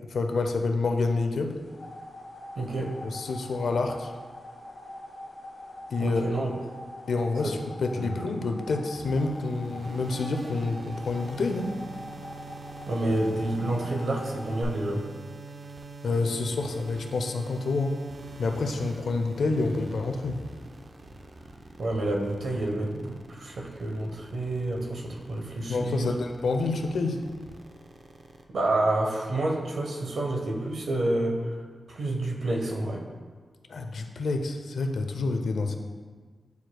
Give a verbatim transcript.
Enfin, comment elle s'appelle? Morgan Makeup. Ok. Ce soir à l'Arc. Et, Ok, euh, non. et en vrai, Ça, si on pète les plombs, on peut peut-être même, qu'on- même se dire qu'on qu'on prend une bouteille. Hein. non, mais l'entrée de l'arc, c'est combien déjà? Euh, ce soir, ça va être, je pense, cinquante euros. Hein. Mais après, si on prend une bouteille, on paye pas l'entrée. Ouais, mais la bouteille, elle va être beaucoup plus chère que l'entrée. Attends, je suis en train de réfléchir. Non, ça, ça donne pas envie le showcase. Bah, pff, moi, tu vois, ce soir, j'étais plus, euh, plus duplex en vrai. Ah, duplex. C'est vrai que t'as toujours été dans ça.